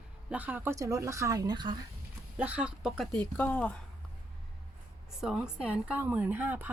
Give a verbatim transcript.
ราคาก็จะลดราคาอยู่นะคะราคาปกติก็ สองแสนเก้าหมื่นห้าพัน